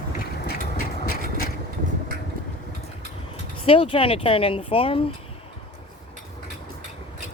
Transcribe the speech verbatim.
Still trying to turn in the form.